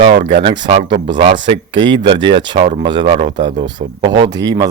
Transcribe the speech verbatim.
organic साग तो बाज़ार से कई दर्जे अच्छा और मज़ेदार होता है दोस्तों, बहुत ही